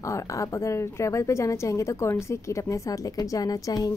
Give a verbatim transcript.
और आप अगर ट्रैवल पे जाना चाहेंगे तो कौन सी किट अपने साथ लेकर जाना चाहेंगे।